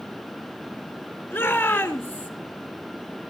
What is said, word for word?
Lance!